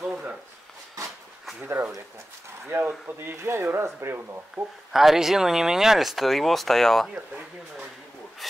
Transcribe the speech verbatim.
Болгарцы. Гидравлика. Я вот подъезжаю, раз бревно. Хоп. А резину не меняли, его стояло? Нет, резина его.